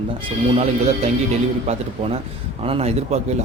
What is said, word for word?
So மூணு நாள் இங்கே தான் தங்கி டெலிவரி பார்த்துட்டு போனேன். ஆனால் நான் எதிர்பார்க்கவே இல்லை